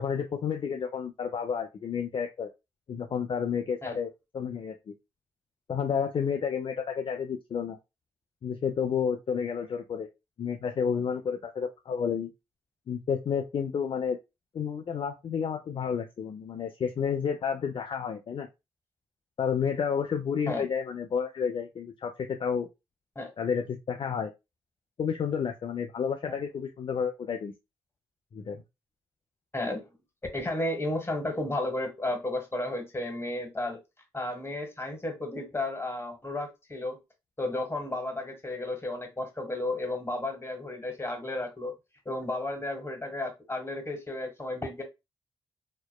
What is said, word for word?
তখন এই যে প্রথমের দিকে যখন তার বাবা আর কি, যে মেইন ক্যারেক্টার, যখন তার মেয়েকে হ্যাঁ, ছাড়ে চলে যায় আর কি, তখন দেখা যাচ্ছে মেয়েটাকে মেয়েটা তাকে যাইতে দিচ্ছিল না, কিন্তু সে তবুও চলে গেল জোর করে। মেয়েটা সে অভিমান করে তার সাথে কথা বলেনি। কিন্তু শেষমেশ কিন্তু মানে মুভিটা লাস্টের দিকে আমার খুব ভালো লাগছে বন্ধু, মানে শেষমেশ যে তাদের দেখা হয় তাই না। তার মেয়েটা অবশ্য বুড়ি হ্যাঁ, হয়ে যায়, মানে বয়স হয়ে যায়, কিন্তু সবশেষে তাও হ্যাঁ, তাদের একটা দেখা হয়। খুবই সুন্দর লাগছে, মানে হ্যাঁ, ভালোবাসাটাকে খুবই সুন্দরভাবে ফুটাই তুলছে ছবিটা। হ্যাঁ। এখানে ইমোশনটা খুব ভালো করে আহ, প্রকাশ করা হয়েছে। মেয়ে তার আহ, মেয়ের সায়েন্সের প্রতি তার আহ, অনুরাগ ছিল। তো যখন বাবা তাকে ছেড়ে গেল সে অনেক কষ্ট পেল, এবং বাবার দেয়া ঘড়িটা সে আগলে রাখলো, এবং বাবার দেয়া ঘড়িটাকে আগ- আগলে রেখে সেও এক সময় বিজ্ঞান